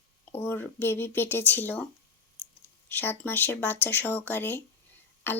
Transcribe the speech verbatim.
ওর baby পেটে ছিল, সাত মাসের বাচ্চা সহকারে